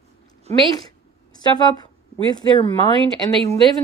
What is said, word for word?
make stuff up with their mind, and they live in